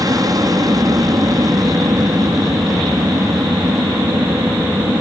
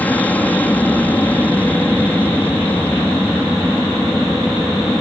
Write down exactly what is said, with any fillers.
(no speech)